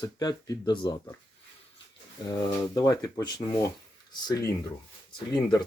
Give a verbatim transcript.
п'ять під дозатор. Давайте почнемо з циліндру. Циліндр